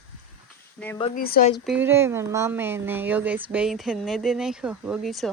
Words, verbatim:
ને બગીચો આજ પીવરાય મારા મામે ને યોગેશ બે થઈને ને દે નાખ્યો બગીચો